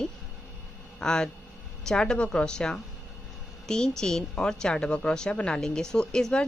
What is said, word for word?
चार double crochet, तीन chain और चार डबल क्रोशिया बना लेंगे। सो इस बार